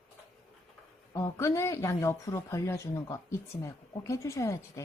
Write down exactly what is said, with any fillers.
어, 끈을 양 옆으로 벌려주는 거 잊지 말고 꼭 해주셔야지 돼요.